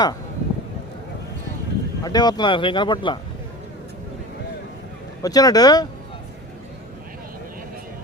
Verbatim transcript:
అట్టే వస్తున్నా అసలు కనపట్ల వచ్చినట్టు